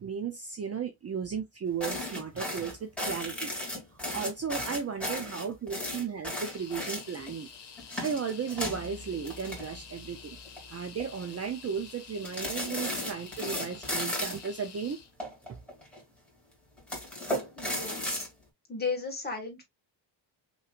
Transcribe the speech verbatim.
means, you know, using fewer, smarter tools with clarity. Also, I wonder how tools can help with revision planning. I always revise late and rush everything. Are there online tools that remind us when it's time to revise old chapters again? Yes. There's a silent